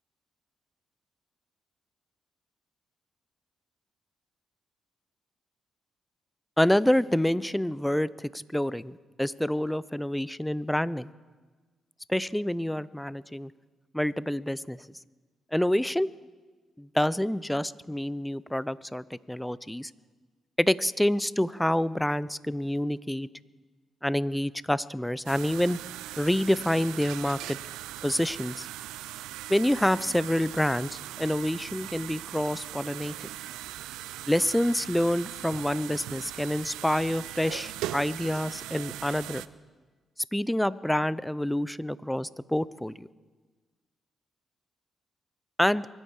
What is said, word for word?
Another dimension worth exploring is the role of innovation in branding, especially when you are managing multiple businesses. Innovation doesn't just mean new products or technologies, it extends to how brands communicate and engage customers and even redefine their market positions. When you have several brands, innovation can be cross pollinated. Lessons learned from one business can inspire fresh ideas in another, speeding up brand evolution across the portfolio. And